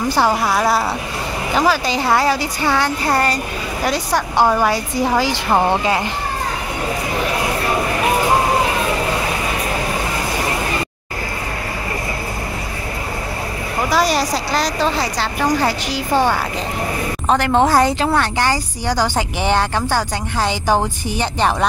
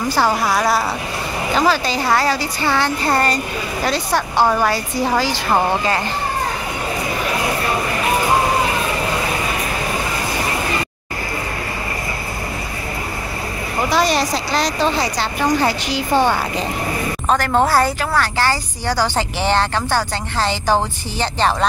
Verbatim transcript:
感受下啦。咁佢地下有啲餐廳，有啲室外位置可以坐嘅。好多嘢食呢都係集中喺 G 四 嘅。我哋冇喺中環街市嗰度食嘢啊，咁就淨係到此一遊啦。